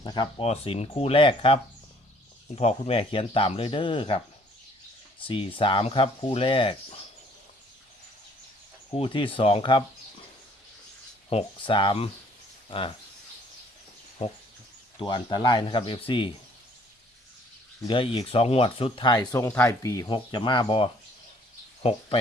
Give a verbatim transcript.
นะครับอศิลป์คู่แรกครับคุณพ่อคุณแม่เขียนตามเลยเด้อครับสี่สามครับคู่แรกคู่ที่สองครับหกสามอ่าหกตัวอันตรายนะครับ เอฟ ซี เหลืออีกสองงวดสุดท้ายทรงท้ายปีหกจะมาบอหกแปด